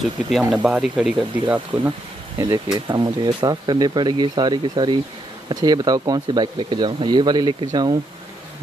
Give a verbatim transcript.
चुकी थी, हमने बाहर ही खड़ी कर दी रात को ना। ये देखिए अब मुझे ये साफ़ करनी पड़ेगी सारी की सारी। अच्छा ये बताओ कौन सी बाइक लेके जाऊँ, ये वाली लेके जाऊँ